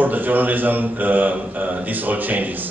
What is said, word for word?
For the journalism, uh, uh, this all changes.